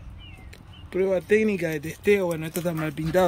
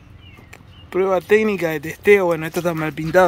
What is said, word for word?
Prueba técnica de testeo. Bueno, esto está mal pintado.